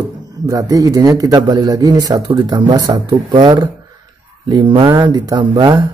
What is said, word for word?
Berarti idenya kita balik lagi, ini satu ditambah satu per lima ditambah